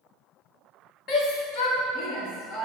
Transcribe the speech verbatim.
Mister Penis.